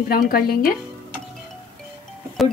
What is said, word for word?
Brown कर लेंगे।